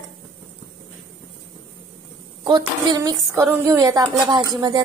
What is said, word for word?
कोथिंबीर मिक्स करून घेऊयात आपल्या भाजीमध्ये.